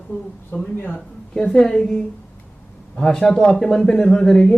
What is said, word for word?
समझ में आता कैसे आएगी? भाषा तो आपके मन पे निर्भर करेगी।